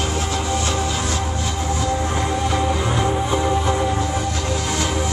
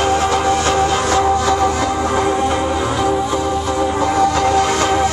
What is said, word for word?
(no speech)